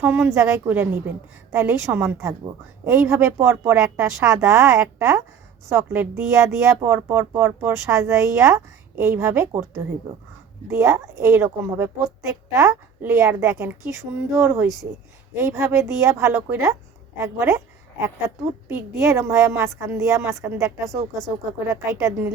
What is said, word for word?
সমান জায়গায় করে নেবেন, তাহলেই সমান থাকবো। এইভাবে পরপর একটা সাদা একটা চকলেট দিয়া দিয়া পরপর পরপর সাজাইয়া এইভাবে করতে হইব। দিয়া এইরকমভাবে প্রত্যেকটা লেয়ার দেখেন কি সুন্দর হয়েছে। এইভাবে দিয়া ভালো করে একবারে একটা টুথপিক দিয়ে এরকমভাবে মাঝখান দিয়া মাঝখান দিয়ে একটা চৌকা চৌকা করে কাইটা